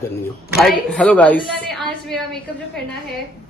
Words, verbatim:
करनी हो। Hi hello guys, आज मेरा मेकअप जो करना है